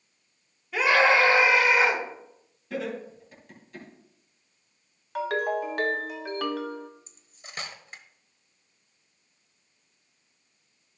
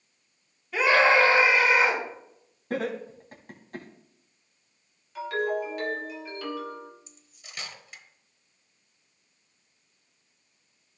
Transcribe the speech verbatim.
(no speech)